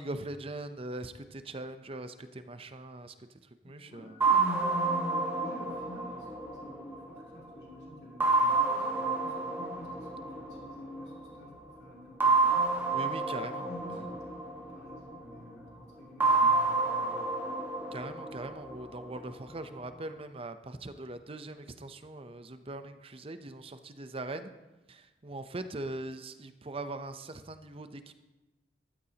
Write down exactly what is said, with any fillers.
League of Legends, est-ce que t'es challenger, est-ce que t'es machin, est-ce que t'es truc muche. Euh... Oui, oui, carrément. Carrément, carrément. Dans World of Warcraft, je me rappelle même à partir de la deuxième extension, euh, The Burning Crusade, ils ont sorti des arènes où en fait, euh, pour avoir un certain niveau d'équipement,